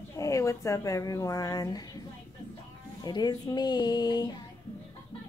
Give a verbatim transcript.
Hey, what's up everyone? It is me.